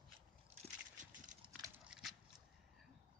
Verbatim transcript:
(no speech)